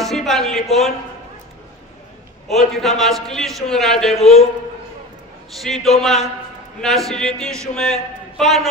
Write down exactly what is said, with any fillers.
Μας είπαν λοιπόν ότι θα μας κλείσουν ραντεβού σύντομα να συζητήσουμε πάνω